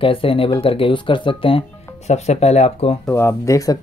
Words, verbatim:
कैसे इनेबल करके यूज़ कर सकते हैं। सबसे पहले आपको तो आप देख सकते